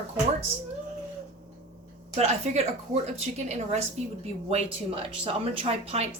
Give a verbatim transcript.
quarts. But I figured a quart of chicken in a recipe would be way too much. So I'm going to try pint